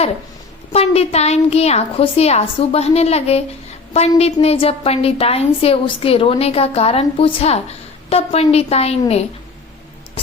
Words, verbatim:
पंडिताइन की आंखों से आंसू बहने लगे। पंडित ने जब पंडिताइन से उसके रोने का कारण पूछा तब पंडिताइन ने